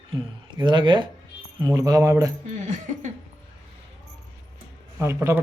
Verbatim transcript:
ಹ್ಞೂ ಇದ್ರಾಗ ಮೂರು ಭಾಗ ಮಾಡಿಬಿಡ ಮಾಡಿ ಪಟ